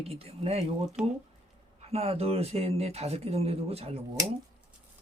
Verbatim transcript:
있기 때문에 요것도 하나, 둘, 셋, 넷, 다섯 개 정도 두고 자르고